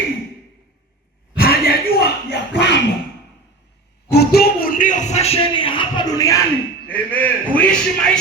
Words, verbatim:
hajajua ya kwamba kutubu ndio fashion ya hapa duniani. Amen. Kuishi maisha